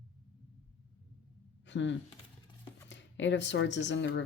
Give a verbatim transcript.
Hmm. Eight of Swords is in the